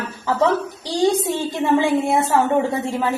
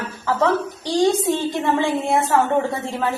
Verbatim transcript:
അപ്പം ഈ സിക്ക് നമ്മൾ എങ്ങനെയാ സൗണ്ട് കൊടുക്കാൻ തീരുമാനിക്കുന്നത്?